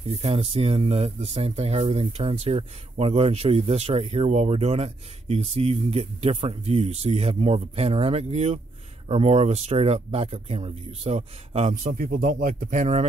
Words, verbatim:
You're kind of seeing uh, the same thing, how everything turns here. I want to go ahead and show you this right here while we're doing it. You can see you can get different views. So you have more of a panoramic view or more of a straight up backup camera view. So um, some people don't like the panoramic